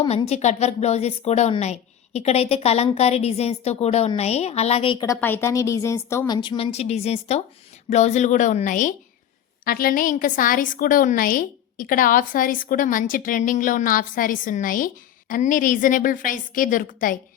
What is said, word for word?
మంచి cut work blouses కూడా ఉన్నాయి. ఇక్కడైతే కలంకారీ డిజైన్స్తో కూడా ఉన్నాయి. అలాగే ఇక్కడ పైతానీ డిజైన్స్తో మంచి మంచి డిజైన్స్తో బ్లౌజులు కూడా ఉన్నాయి. అట్లనే ఇంకా సారీస్ కూడా ఉన్నాయి. ఇక్కడ హాఫ్ సారీస్ కూడా మంచి ట్రెండింగ్లో ఉన్న హాఫ్ సారీస్ ఉన్నాయి. అన్ని రీజనబుల్ ప్రైస్కే దొరుకుతాయి.